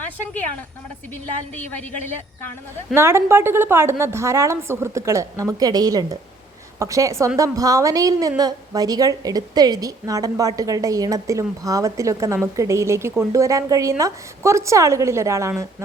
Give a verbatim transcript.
ആശങ്കയാണ് നമ്മുടെ സിബിൻ ലാലിന്റെ ഈ വരികളിൽ കാണുന്നത്. നാടൻപാട്ടുകൾ പാടുന്ന ധാരാളം സുഹൃത്തുക്കൾ നമുക്കിടയിലുണ്ട്. പക്ഷേ സ്വന്തം ഭാവനയിൽ നിന്ന് വരികൾ എടുത്തെഴുതി നാടൻപാട്ടുകളുടെ ഈണത്തിലും ഭാവത്തിലൊക്കെ നമുക്കിടയിലേക്ക് കൊണ്ടുവരാൻ കഴിയുന്ന കുറച്ച് ആളുകളിൽ ഒരാളാണ്